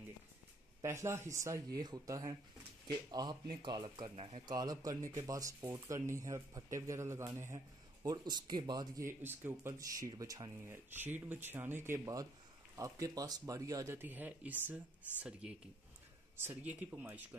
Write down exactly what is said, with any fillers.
पहला हिस्सा ये होता है कि आपने कॉलअप करना है। कॉलअप करने के बाद सपोर्ट करनी है, फट्टे वगैरह लगाने हैं और उसके बाद ये इसके ऊपर शीट बिछानी है। शीट बिछाने के बाद आपके पास बारी आ जाती है इस सरिये की। सरिये की पैमाइश